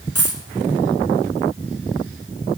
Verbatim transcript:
(no speech)